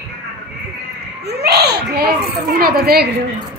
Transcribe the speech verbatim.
नहीं तो देख लो।